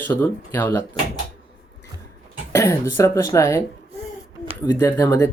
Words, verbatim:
शोधून घ्यावं लागतं. दुसरा प्रश्न आहे विद्यार्थ्यांमध्ये